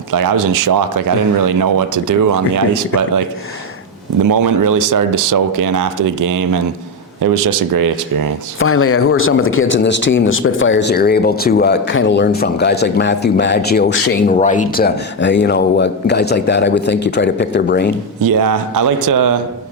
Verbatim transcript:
like I was in shock. Like I didn't really know what to do on the ice, but like the moment really started to soak in after the game, and it was just a great experience. Finally, uh, who are some of the kids in this team, the Spitfires, that you're able to uh, kind of learn from? Guys like Matthew Maggio, Shane Wright, uh, uh, you know, uh, guys like that. I would think you try to pick their brain. Yeah, I like to